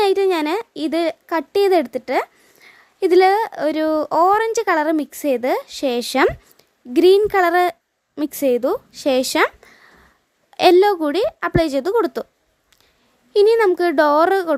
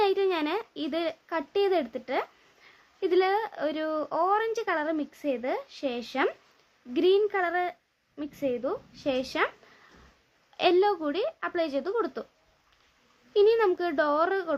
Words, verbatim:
ആയിട്ട് ഞാൻ ഇത് കട്ട് ചെയ്തെടുത്തിട്ട് ഇതിൽ ഒരു ഓറഞ്ച് കളർ മിക്സ് ചെയ്ത് ശേഷം ഗ്രീൻ കളർ മിക്സ് ചെയ്തു ശേഷം യെല്ലോ കൂടി അപ്ലൈ ചെയ്ത് കൊടുത്തു. ഇനി നമുക്ക് ഡോറ്